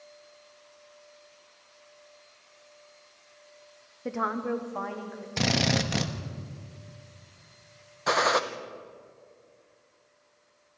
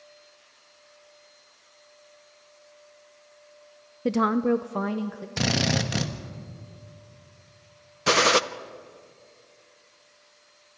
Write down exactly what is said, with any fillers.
The dawn broke fine and clear.